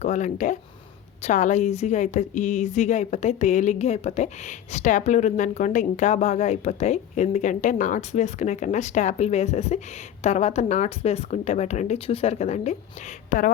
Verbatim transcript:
చేసుకోవాలంటే చాలా ఈజీగా అయితే ఈజీగా అయిపోతాయి, తేలిగ్గా అయిపోతాయి. స్టాప్లర్ ఉందనుకోండి ఇంకా బాగా అయిపోతాయి. ఎందుకంటే నాట్స్ వేసుకునే కన్నా స్టాప్లు వేసేసి తర్వాత నాట్స్ వేసుకుంటే బెటర్ అండి. చూసారు కదండి. తర్వాత